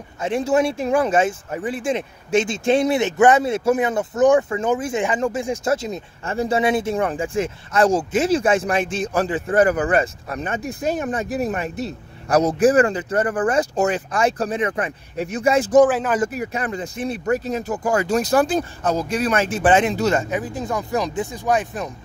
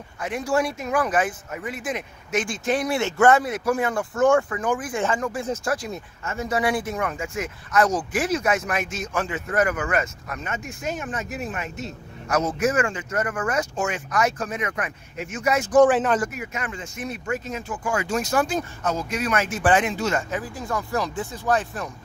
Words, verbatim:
I didn't do anything wrong, guys. I really didn't. They detained me. They grabbed me. They put me on the floor for no reason. They had no business touching me. I haven't done anything wrong. That's it. I will give you guys my I D under threat of arrest. I'm not saying I'm not giving my I D. I will give it under threat of arrest, or if I committed a crime. If you guys go right now and look at your cameras and see me breaking into a car or doing something, I will give you my I D, but I didn't do that. Everything's on film. This is why I film.